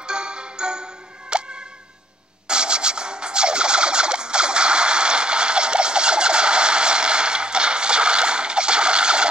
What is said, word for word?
(no speech)